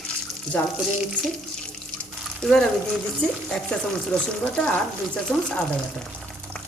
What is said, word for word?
জাল করে নিচ্ছি। এবার আমি দিয়ে দিচ্ছি এক চা চামচ রসুন বাটা আর দুই চা চামচ আদা বাটা।